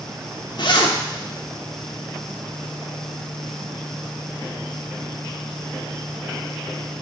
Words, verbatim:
(no speech)